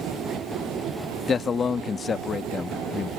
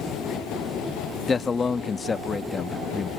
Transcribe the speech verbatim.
Death alone can separate them.